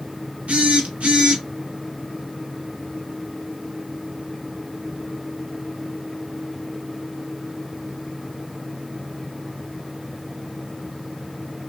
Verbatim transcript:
(no speech)